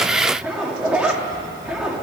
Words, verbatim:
(no speech)